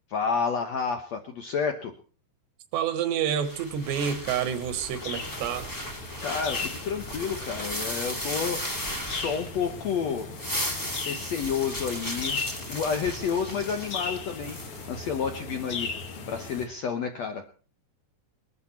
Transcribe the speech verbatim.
Fala, Rafa, tudo certo? Fala, Daniel, tudo bem, cara? E você, como é que tá? Cara, tudo tranquilo, cara. É, Eu tô só um pouco receioso aí. Ah, Receoso, mas animado também. Ancelotti vindo aí pra seleção, né, cara?